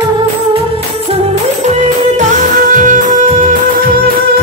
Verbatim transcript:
(no speech)